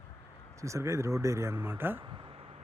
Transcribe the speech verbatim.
చూసారుగా ఇది road area అన్నమాట.